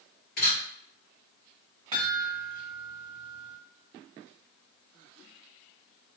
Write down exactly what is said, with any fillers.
(no speech)